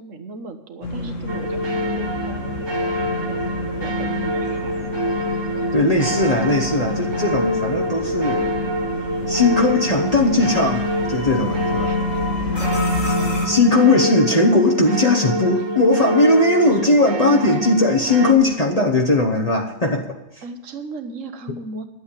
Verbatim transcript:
没那么多，但是对我就对类似的类似的这这种反正都是星空强档剧场，就这种是吧？星空卫视全国独家首播《魔法咪路咪路》，今晚八点尽在星空强档，就这种人是吧？哎，真的你也看过魔？